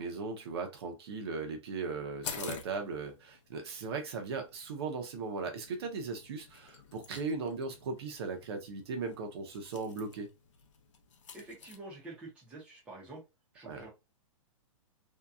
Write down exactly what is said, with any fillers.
maison, tu vois, tranquille, heu, les pieds, heu, sur la table, heu, c'est vrai que ça vient souvent dans ces moments-là. Est-ce que tu as des astuces pour créer une ambiance propice à la créativité, même quand on se sent bloqué? Effectivement, j'ai quelques petites astuces, par exemple, changer Ouais.